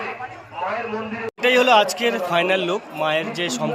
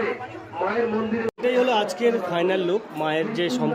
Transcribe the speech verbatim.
এটাই হলো আজকের ফাইনাল লুক মায়ের যে